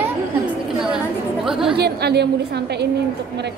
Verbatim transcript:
Habis itu kenalan. Mungkin ada yang mau disampaikan untuk mereka